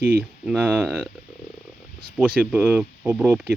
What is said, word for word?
такий на спосіб обробки